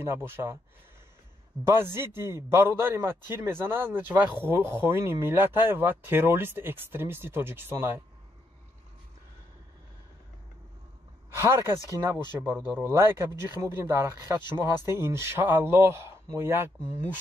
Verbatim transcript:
набоша. ба зидди бародари ма тир мезанад, вай хоини миллатай ва террорист экстремисти Тоҷикистонай. ҳар касе ки набоше бародаро лайка биҷихи мо бинем дар ҳақиқат шумо ҳастем. иншааллоҳ мо як